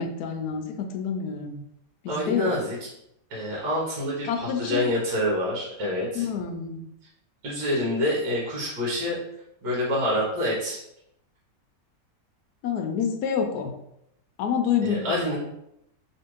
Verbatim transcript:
Hatta Ali Nazik hatırlamıyorum. Bizde Ali yok. Nazik, eee, altında bir Tatlı bir patlıcan şey. yatağı var, evet. Hımm. Üzerinde, eee, kuşbaşı, böyle, baharatlı et. Sanırım bizde yok o ama Eee, duydum. Ali